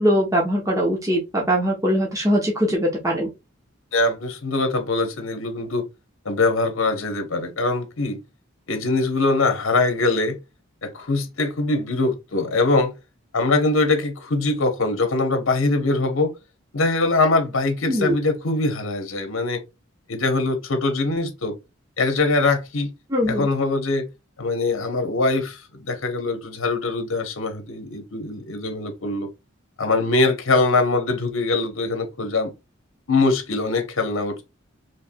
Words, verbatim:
গুলো ব্যবহার করা উচিত বা ব্যবহার করলে হয়তো সহজেই খুঁজে পেতে পারেন? হ্যাঁ, আপনি সুন্দর কথা বলেছেন। এগুলো কিন্তু আ ব্যবহার করা যেতে পারে। কারণ কি? এই জিনিসগুলো না হারায় গেলে অ্যা খুঁজতে খুবই বিরক্ত এবং আমরা কিন্তু এটাকে খুঁজি কখন? যখন আমরা বাহিরে বের হব, দেখা গেল আমার বাইকের হুম, চাবিটা খুবই হারায় যায়। মানে এটা হলো ছোট জিনিস তো, এক জায়গায় রাখি। হুম, হুম। এখন হলো যে মানে আমার ওয়াইফ দেখা গেল একটু ঝাড়ু-টাড়ু দেওয়ার সময় হয়তো এ একটু এলোমেলো করল। আমার মেয়ের খেলনার মধ্যে ঢুকে গেল তো এখানে খোঁজা মুশকিল, অনেক খেলনা ওর।